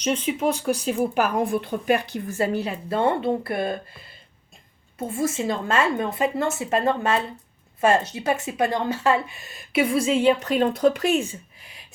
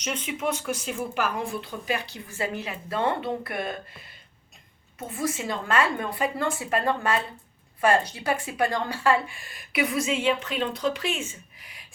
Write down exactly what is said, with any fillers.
Je suppose que c'est vos parents, votre père qui vous a mis là-dedans. Donc, euh, pour vous, c'est normal. Mais en fait, non, c'est pas normal. Enfin, je dis pas que c'est pas normal que vous ayez repris l'entreprise.